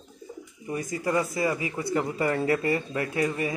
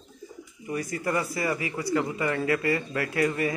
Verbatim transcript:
तो इसी तरह से अभी कुछ कबूतर अंडे पे बैठे हुए हैं।